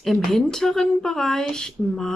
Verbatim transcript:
Im hinteren Bereich mal